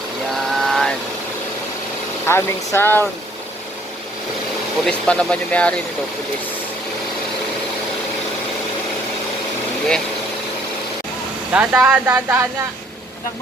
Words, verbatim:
Yan. Humming sound. Pulis pa naman yung may-ari nito. Pulis. Sige. Dahan-dahan, dahan-dahan nga.